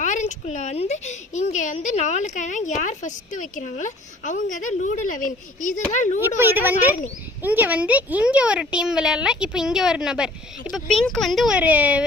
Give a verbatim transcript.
ஆரஞ்சுக்குள்ளே வந்து இங்கே வந்து நாலு காயினா யார் ஃபஸ்ட்டு வைக்கிறாங்களோ அவங்க தான் லூடோவில் வின். இதுதான் லூடோ. இது வந்து இங்கே வந்து இங்கே ஒரு டீம் விளையாடலாம். இப்போ இங்கே ஒரு நபர், இப்போ பிங்க் வந்து ஒரு